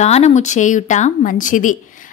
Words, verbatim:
దానము చేయుట మంచిది.